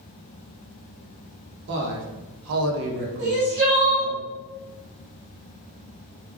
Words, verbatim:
Five, holiday decorations. Please don't!